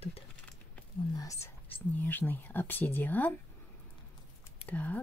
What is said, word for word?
Тут у нас снежный обсидиан. Так.